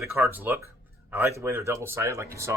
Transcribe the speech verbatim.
the cards look. I like the way they're double-sided like you saw